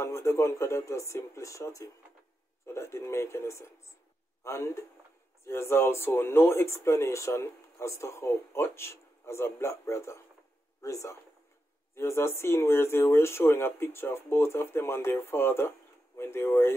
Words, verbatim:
And with the gun could have just simply shot him. So that didn't make any sense. And there's also no explanation as to how Hutch has a black brother, Rizza. There's a scene where they were showing a picture of both of them and their father when they were